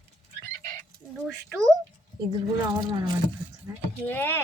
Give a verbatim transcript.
দুষ্টু ইঁদুরগুলো আমার মারামারি করছে না। হ্যাঁ